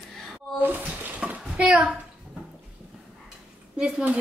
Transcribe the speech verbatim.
这个，这东西。